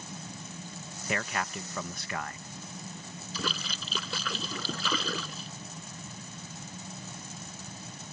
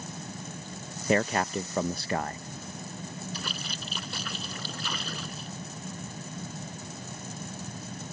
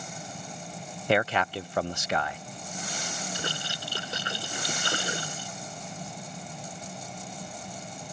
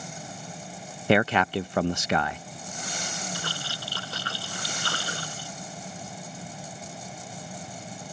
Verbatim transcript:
Air captive from the sky.